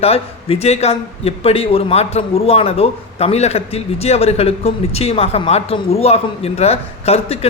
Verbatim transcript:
விஜயகாந்த் எப்படி ஒரு மாற்றம் உருவானதோ தமிழகத்தில் விஜய் அவர்களுக்கும் நிச்சயமாக மாற்றம் உருவாகும் என்ற கருத்துக்கு